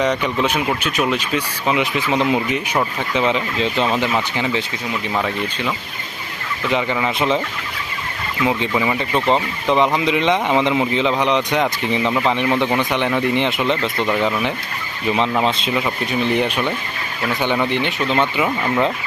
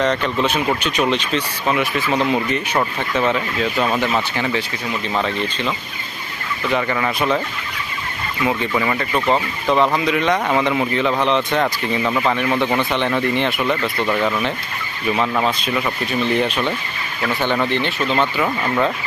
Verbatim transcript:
Calculation করছি চল্লিশ piece পঞ্চাশ পিস মতো মুরগি শর্ট থাকতে পারে, যেহেতু আমাদের মাঝখানে বেশ কিছু মুরগি মারা গিয়েছিল, তো যার কারণে আসলে মুরগির পরিমাণটা একটু কম। তবে আলহামদুলিল্লাহ আমাদের মুরগিগুলো ভালো আছে। আজকে কিন্তু আমরা পানির মধ্যে কোনো স্যালাইনও দিইনি, আসলে ব্যস্ততার কারণে, জুমার নামাজ ছিল, সব কিছু মিলিয়ে আসলে কোনো স্যালাইনও দিইনি। শুধুমাত্র আমরা